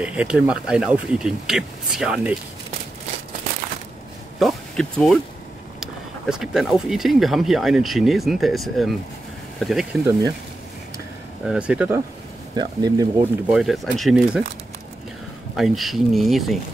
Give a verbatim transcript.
Der Hettel macht einen auf, den gibt's ja nicht. Doch, gibt's wohl. Es gibt ein Auf-Eating. Wir haben hier einen Chinesen, der ist ähm, da direkt hinter mir. Äh, seht ihr da? Ja, neben dem roten Gebäude ist ein Chinese. Ein Chinese.